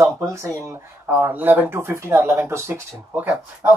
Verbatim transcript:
examples in uh, eleven to fifteen or eleven to sixteen. Okay, now